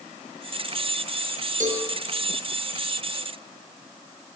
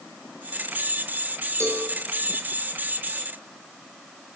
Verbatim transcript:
(no speech)